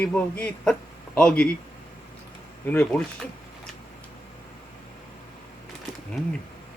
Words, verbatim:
보기 핫하기 이 노래 모르시죠? 음.